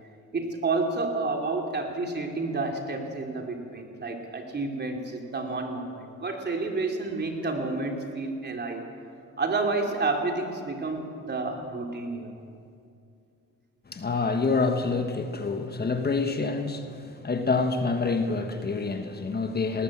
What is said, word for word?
It's also about appreciating the steps in the between, like achievements in the one moment. But celebration make the moments feel alive. Otherwise, everything's become the routine, you know. Ah, you're absolutely true. Celebrations, it turns memory into experiences. You know, they help